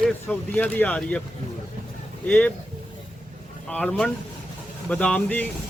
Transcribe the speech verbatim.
ਇਹ ਸੌਦੀਆਂ ਦੀ ਆ ਰਹੀ ਹੈ ਖਜੂਰ। ਇਹ ਆਲਮੰਡ ਬਦਾਮ ਦੀ